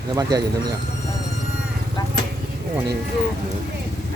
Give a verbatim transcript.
แล้วบ้านแกอยู่ตรงนี้อ่ะโอ้นี่